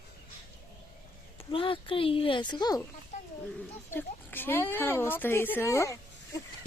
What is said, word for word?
পুরো একটা ই হয়ে গেছে গো, সেই খারাপ অবস্থা হয়ে গেছে গো।